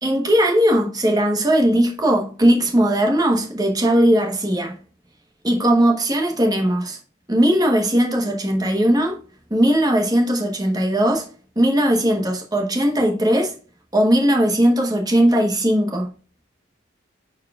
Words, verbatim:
¿En qué año se lanzó el disco Clicks Modernos de Charly García? Y como opciones tenemos mil novecientos ochenta y uno, mil novecientos ochenta y dos, mil novecientos ochenta y tres o mil novecientos ochenta y cinco.